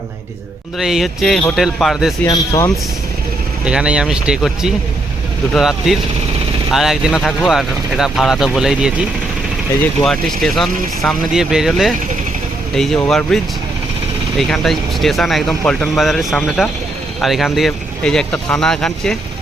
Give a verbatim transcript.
বন্ধুরা এই হচ্ছে হোটেল পারদেশিয়ান সন্স, এখানেই আমি স্টে করছি দুটো রাত্রির, আর একদিনও থাকবো। আর এটা ভাড়া তো বলেই দিয়েছি। এই যে গুয়াহাটি স্টেশন সামনে দিয়ে বেরোলে এই যে ওভারব্রিজ, এইখানটায় স্টেশন একদম পল্টন বাজারের সামনেটা। আর এখান থেকে এই যে একটা থানা এখানছে